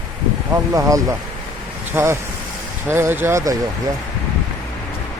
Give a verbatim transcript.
Allah Allah. Çay, çay ocağı da yok ya.